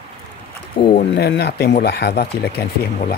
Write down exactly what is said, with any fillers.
ونعطي ملاحظات إذا كان فيه ملاحظات.